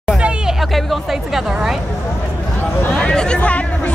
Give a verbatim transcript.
Say it. Okay, we're gonna say it together, all right? It just happened.